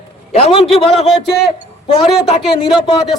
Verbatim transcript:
এমনকি বলা হয়েছে পরে তাকে নিরাপদ